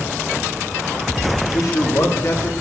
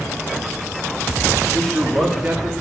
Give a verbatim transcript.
If your work ethic